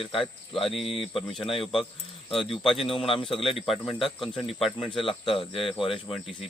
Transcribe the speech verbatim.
काय आनी परमिशनां येवपाक दिवपाची न्हू म्हणून आमी सगळ्या डिपार्टमेंटाक कन्सर्न डिपार्टमेंट्स लागता जे फॉरेस्ट म्हण टी सी